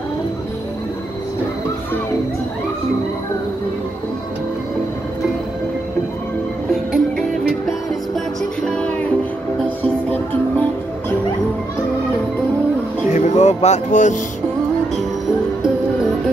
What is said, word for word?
And everybody's watching her, but she's looking at you. Here we go, backwards.